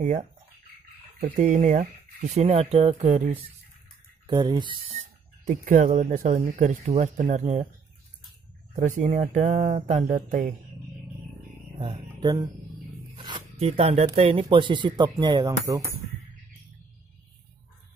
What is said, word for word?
ya, seperti ini ya. Di sini ada garis garis tiga kalau tidak salah, ini garis dua sebenarnya ya. Terus ini ada tanda T. Nah, dan di tanda T ini posisi topnya ya Kang Bro.